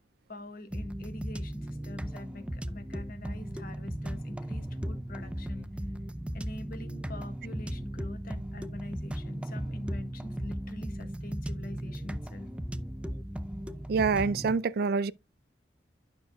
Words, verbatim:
fowl in irrigation systems, and mecha- mechanized harvesters increased food production, enabling population growth and urbanization. Some inventions literally sustain civilization itself. Yeah, and some technology